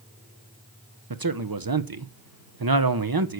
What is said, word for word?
That certainly was empty. And not only empty,